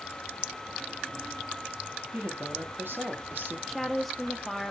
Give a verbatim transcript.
You have gone up herself to seek shadows from afar